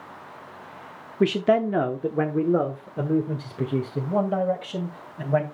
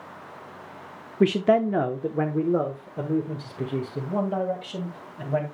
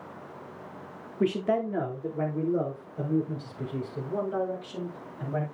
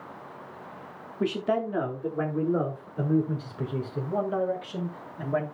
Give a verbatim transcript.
We should then know that when we love, a movement is produced in one direction, and when